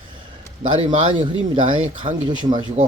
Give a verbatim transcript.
날이 많이 흐립니다. 감기 조심하시고